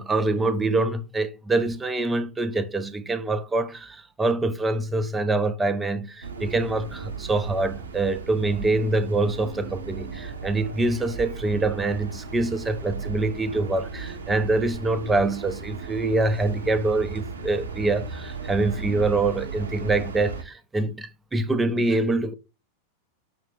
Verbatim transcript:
or remote, we don't eh, there is no anyone to judge us. We can work on our preferences and our time, and we can work so hard uh, to maintain the goals of the company. And it gives us a freedom, and it gives us a flexibility to work, and there is no travel stress if we are handicapped, or if uh, we are having fever or anything like that. Then we couldn't be able to